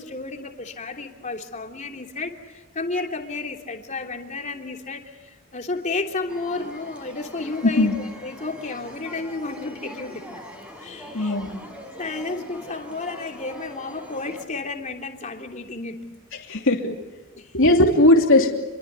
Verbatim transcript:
distributing the prasad, he saw me and he said, come here, come here, he said. So I went there and he said, uh, so take some more, no, it is for you guys, it's okay, how many times you want to take you there? Mm. So I just took some more and I gave my mom a cold stare and went and started eating it. Yes, the food special.